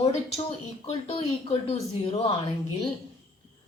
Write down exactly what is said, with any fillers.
node two equal two equal to zero ആണെങ്കിൽ